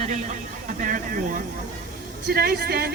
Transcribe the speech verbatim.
A Barrack War. Today's standing